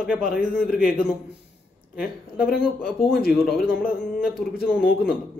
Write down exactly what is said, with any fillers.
ഒക്കെ പറയുന്നത് ഇവർ കേൾക്കുന്നു. ഏഹ് എന്നിട്ട് അവരങ്ങ് പോവുകയും ചെയ്തു കേട്ടോ. അവർ നമ്മളെ ഇങ്ങനെ തുറപ്പിച്ച് നോക്കുന്നുണ്ട്.